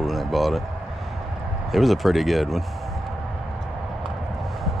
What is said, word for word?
when I bought it. It was a pretty good one.